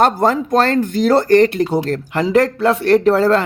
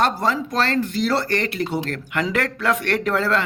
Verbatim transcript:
अब one point zero eight लिखोगे, hundred plus eight divided by